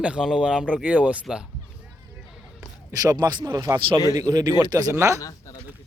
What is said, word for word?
দেখানো আমরা কি অবস্থা সব মাছ মারার ফাঁদ সব রেডি রেডি করতে আছেন না